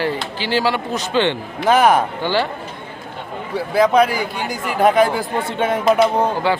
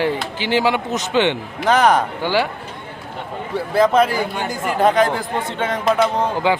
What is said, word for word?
কিনে মানে পুষবেন না? তাহলে ব্যাপারী কিনেছি, ঢাকায় বেচবো, চিটাগাং পাঠাবো।